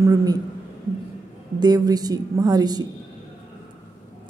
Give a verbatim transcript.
मृमी, देव ऋषि, महर्षि।